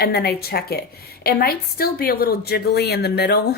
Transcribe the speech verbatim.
and then I check it. It might still be a little jiggly in the middle